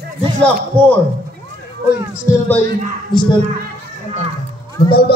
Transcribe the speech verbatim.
Big Lock, four. Oy, still by Mister Montalba.